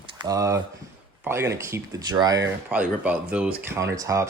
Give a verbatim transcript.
Uh, probably gonna keep the dryer, probably rip out those countertops.